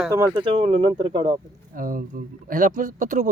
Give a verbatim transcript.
तुम्हाला त्याच्यामुळे नंतर काढू आपण ह्याला पत्र